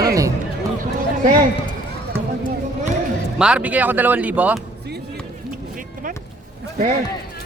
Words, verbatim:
Ano eh? Mar, bigay ako dalawang libo.